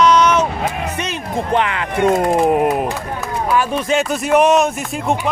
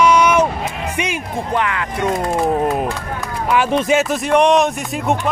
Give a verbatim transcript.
cinco quatro. A duzentos e onze, cinco quatro.